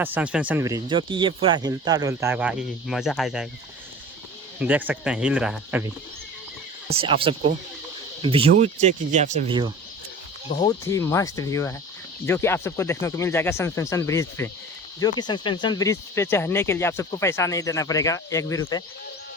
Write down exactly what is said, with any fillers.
Suspension bridge, जो कि ये पूरा हिलता डुलता है भाई, मज़ा आ जाएगा। देख सकते हैं हिल रहा है अभी। आप सबको व्यू चेक कीजिए, आप सब व्यू बहुत ही मस्त व्यू है, जो कि आप सबको देखने को मिल जाएगा सस्पेंशन ब्रिज पे। जो कि सस्पेंशन ब्रिज पे चढ़ने के लिए आप सबको पैसा नहीं देना पड़ेगा, एक भी रुपये।